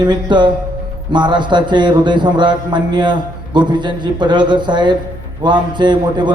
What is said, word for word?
निमित्त महाराष्ट्राचे हृदय सम्राट मान्य गोपीचंदजी पडळकर साहेब व आमचे मोठे